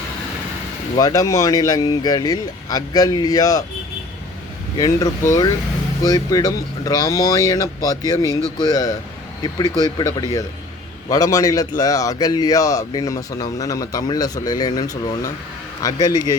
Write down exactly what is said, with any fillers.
வட மாநிலங்களில் அகல்யா என்று பொருள் குறிப்பிடும் இராமாயண பாத்திரம் இங்கு இப்படி குறிப்பிடப்படுகிறது. வட மாநிலத்தில் அகல்யா அப்படின்னு நம்ம சொன்னோம்னா நம்ம தமிழில் சொல்லல என்னன்னு சொல்லுவோம்னா அகலிகை